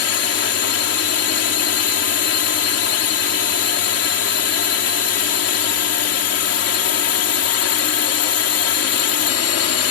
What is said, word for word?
(no speech)